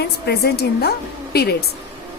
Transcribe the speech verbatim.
present in the periods.